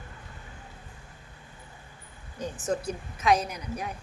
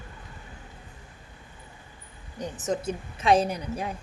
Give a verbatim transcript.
นี่สดกินไข่นั่นน่ะยาย